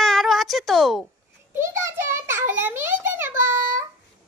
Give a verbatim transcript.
আরো আছে তো। ঠিক আছে, তাহলে আমি এইটা নেব।